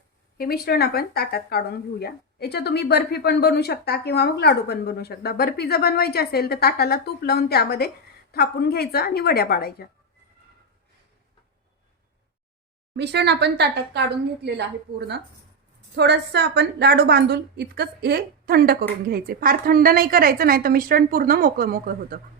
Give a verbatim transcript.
हे मिश्रण आपण ताटात काढून घेऊया। याच्या तुम्ही बर्फी पण बनवू शकता किंवा मग लाडू पण बनवू शकता। बर्फी जर बनवायची असेल तर ताटाला तूप लावून त्यामध्ये थापून घ्यायचं आणि वड्या पाडायच्या। मिश्रण आपण ताटात काढून घेतलेलं आहे पूर्ण। थोडंसं आपण लाडू बांधून इतकंच हे थंड करून घ्यायचे, फार थंड नाही करायचं, नाही तर मिश्रण पूर्ण मोकळं मोकळं होतं।